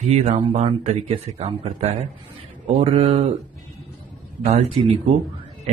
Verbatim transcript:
ही रामबाण तरीके से काम करता है और दालचीनी को